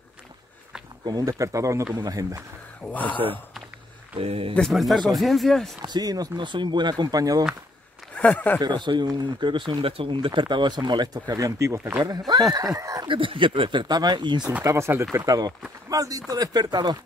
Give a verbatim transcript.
como un despertador, no como una agenda. Wow. Entonces, eh, ¿Despertar no conciencias? Sí, no, no soy un buen acompañador, pero soy un, creo que soy un, de estos, un despertador de esos molestos que había antiguos, ¿te acuerdas? Que te despertabas e insultabas al despertador. ¡Maldito despertador!